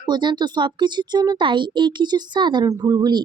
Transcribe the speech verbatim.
পর্যন্ত সবকিছুর জন্য দায়ী এই কিছু সাধারণ ভুলগুলি।